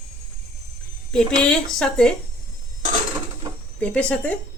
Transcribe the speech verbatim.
পেঁপের সাথে পেঁপের সাথে